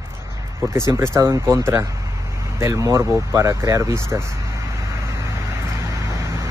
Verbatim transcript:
porque siempre he estado en contra del morbo para crear vistas.